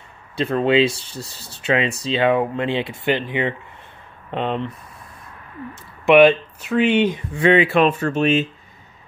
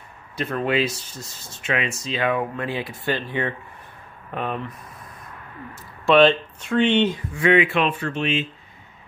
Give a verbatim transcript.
different ways just to try and see how many I could fit in here. Um, but three very comfortably